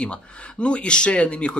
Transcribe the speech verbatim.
Ну і ще я не міг